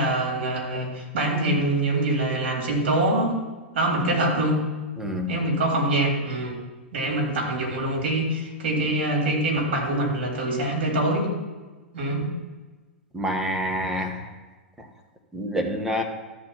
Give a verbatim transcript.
Ờ, ờ, bạn thêm giống như là làm sinh tố đó, mình kết hợp luôn. Ừm. Nếu mình có không gian, ừm, để mình tận dụng luôn cái cái cái, a, cái cái mặt bằng của mình là từ sáng tới tối. Ừm. Mà định, ờ